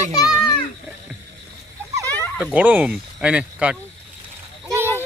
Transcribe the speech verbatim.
গরম, এই নে কাট।